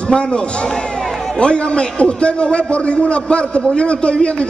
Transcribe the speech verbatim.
Manos, óigame, usted no ve por ninguna parte, porque yo no estoy viendo.